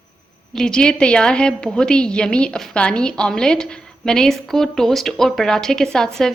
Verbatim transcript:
लीजिए तैयार है बहुत ही यमी अफ़गानी ऑमलेट। मैंने इसको टोस्ट और पराठे के साथ सर्व